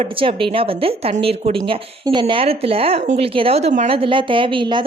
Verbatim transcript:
பட்டுச்சு அப்படின்னா வந்து தண்ணீர் குடிங்க. இந்த நேரத்தில் உங்களுக்கு ஏதாவது மனதில் தேவையில்லாத